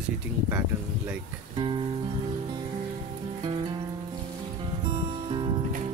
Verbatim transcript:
seating pattern like